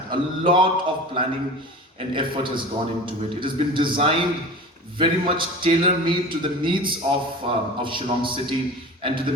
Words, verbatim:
A lot of planning and effort has gone into it. It has been designed very much tailor-made to the needs of, uh, of Shillong City and to the